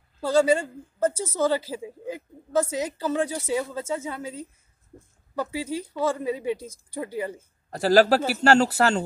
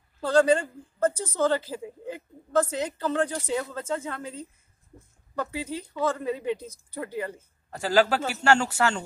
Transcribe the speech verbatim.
मगर मेरे बच्चे सो रखे थे। एक बस एक कमरा जो सेफ बचा जहाँ मेरी पप्पी थी और मेरी बेटी छोटी वाली। अच्छा, लगभग कितना नुकसान हुआ?